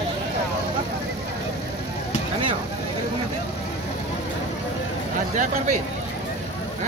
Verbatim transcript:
Ano yun? Adya pa ba eh?